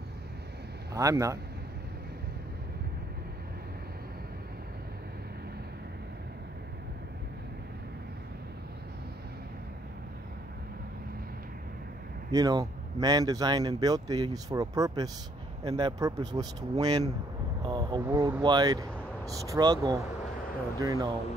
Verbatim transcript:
I'm not. You know, man designed and built these for a purpose, and that purpose was to win uh, a worldwide struggle uh, during a